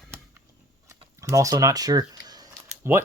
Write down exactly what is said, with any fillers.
I'm also not sure what